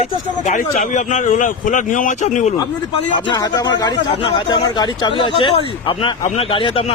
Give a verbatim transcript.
গাড়ির চাবি আপনার খোলার নিয়ম আছে, আপনি বলুন। আপনার হাতে আমার গাড়ি আপনার হাতে আমার গাড়ির চাবি আছে, আপনার আপনার গাড়ি হাতে আপনার